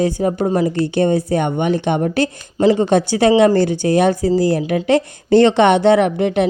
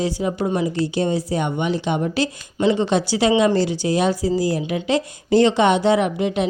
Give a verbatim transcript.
వేసినప్పుడు మనకు ఈకేవైసీ అవ్వాలి. కాబట్టి మనకు ఖచ్చితంగా మీరు చేయాల్సింది ఏంటంటే మీ యొక్క ఆధార్ అప్డేట్